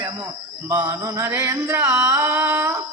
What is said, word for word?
Bhanu Narendra